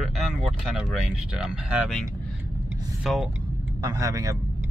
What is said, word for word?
and what kind of range that I'm having. So I'm having a